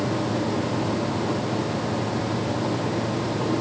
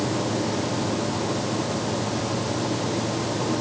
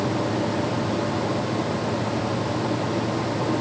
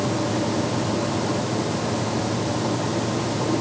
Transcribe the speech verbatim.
(no speech)